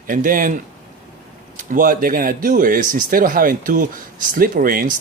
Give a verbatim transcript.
And then what they're gonna do is, instead of having two slip rings